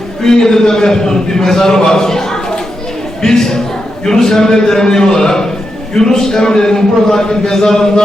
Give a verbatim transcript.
Ünye'de de mevcut bir mezarı var. Biz Yunus Emre Derneği olarak Yunus Emre'nin buradaki mezarında